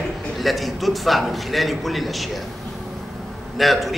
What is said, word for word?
التي تدفع من خلال كل الأشياء.